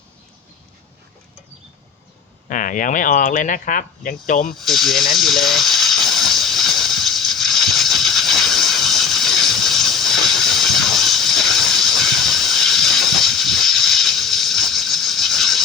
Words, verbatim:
อ่ายังไม่ออกเลยนะครับยังจมติดอยู่ในนั้นอยู่เลย